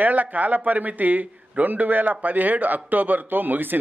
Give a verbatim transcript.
ఏళ్ల కాల పరిమితి రెండు వేల పదిహేడు అక్టోబర్తో ముగిసింది.